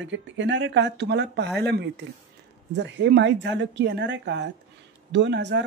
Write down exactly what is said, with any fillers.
Target येणाऱ्या काळात तुम्हाला पाहायला मिळतील। जर हे माहीत झालं की येणाऱ्या काळात दोन हजार